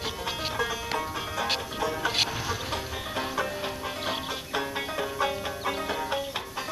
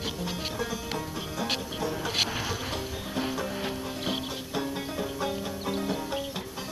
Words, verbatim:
(no speech)